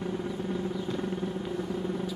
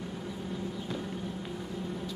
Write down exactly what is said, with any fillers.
(no speech)